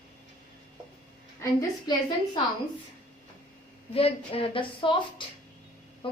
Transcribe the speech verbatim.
And this pleasant sounds, the, uh, the soft